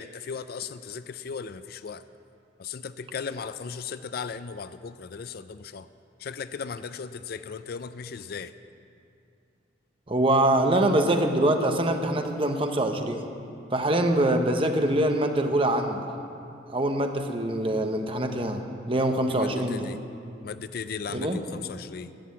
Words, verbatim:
انت في وقت اصلا تذاكر فيه ولا مفيش وقت؟ اصل انت بتتكلم على خمستاشر ستة ده على انه بعد بكره، ده لسه قدامه شهر. شكلك كده ما عندكش وقت تذاكر، وانت يومك ماشي ازاي؟ هو اللي انا بذاكر دلوقتي اصل انا امتحاناتي بتبدا من خمسة وعشرين، فحاليا ب- بذاكر اللي هي الماده الاولى عندي، اول ماده في ال- الامتحانات يعني اللي هي يوم دي ماده خمسة وعشرين ايه دي؟ دي. ماده ايه دي اللي عندك يوم ايه؟ خمسة وعشرين؟